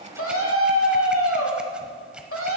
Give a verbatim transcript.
(no speech)